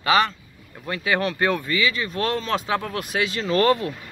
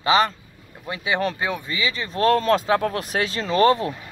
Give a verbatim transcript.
tá? Eu vou interromper o vídeo e vou mostrar para vocês de novo